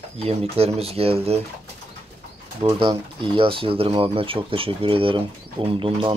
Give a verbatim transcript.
Yemliklerimiz geldi. Buradan İlyas Yıldırım abime çok teşekkür ederim. Umduğumdan